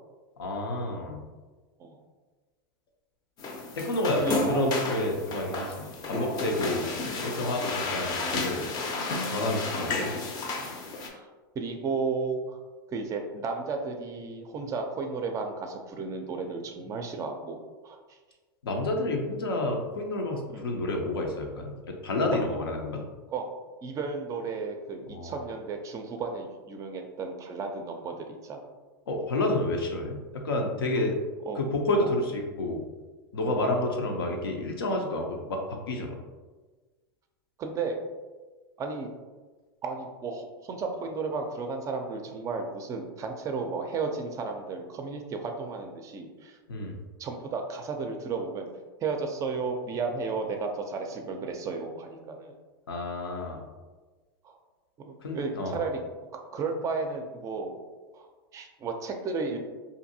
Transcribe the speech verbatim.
아. 어. 태권도가 약간 그런 게 반복되고 실수하고 그리고 그 이제 남자들이 혼자 코인 노래방 가서 부르는 노래들 정말 싫어하고 남자들이 혼자 코인 노래방에서 음, 부르는 노래가 뭐가 있어요? 약간 발라드 이런 거 말하는 건가? 어 이별 노래 그 어. 이천 년대 중후반에 유- 유명했던 발라드 넘버들 있잖아. 어, 발라드는 왜 싫어해? 약간 되게 그 그 어 보컬도 들을 어 수 있고 너가 말한 것처럼 막 이렇게 일정하지도 않고 막 바뀌잖아. 근데 아니 아니 뭐 호- 혼자 코인 노래방 들어간 사람들 정말 무슨 단체로 뭐 헤어진 사람들 커뮤니티 활동하는 듯이 음. 전부 다 가사들을 들어보면 헤어졌어요 미안해요 내가 더 잘했을 걸 그랬어요 하니까는 아, 어, 근, 왜 어. 차라리 그- 그럴 바에는 뭐 뭐 책들을